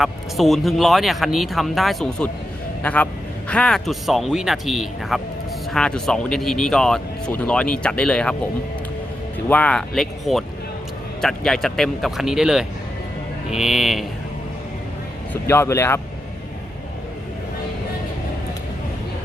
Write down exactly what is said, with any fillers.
ครับศูนย์ถึงร้อยเนี่ยคันนี้ทำได้สูงสุดนะครับ ห้าจุดสอง วินาทีนะครับ ห้าจุดสอง วินาทีนี้ก็ศูนย์ถึงร้อยนี่จัดได้เลยครับผมถือว่าเล็กโหดจัดใหญ่จัดเต็มกับคันนี้ได้เลยนี่สุดยอดไปเลยครับ